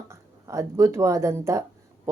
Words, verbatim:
ಅದ್ಭುತವಾದಂಥ